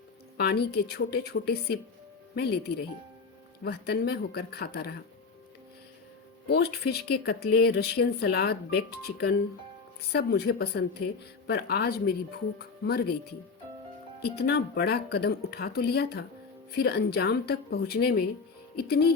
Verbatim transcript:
पानी के छोटे छोटे सिप मैं लेती रही। वह तन्मय होकर खाता रहा। पोस्ट फिश के कतले, रशियन सलाद, बेक्ड चिकन सब मुझे पसंद थे, पर आज मेरी भूख मर गई थी। इतना बड़ा कदम उठा तो लिया था, फिर अंजाम तक पहुंचने में इतनी